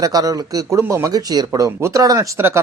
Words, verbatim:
நட்சத்திரக்காரர்களுக்கு குடும்ப மகிழ்ச்சி ஏற்படும். உத்திராட நட்சத்திரக்காரர்கள்